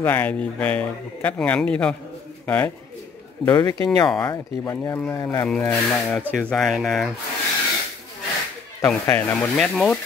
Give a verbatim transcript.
Dài thì về cắt ngắn đi thôi. Đấy. Đối với cái nhỏ ấy, thì bọn em làm lại chiều dài là tổng thể là một mét mốt.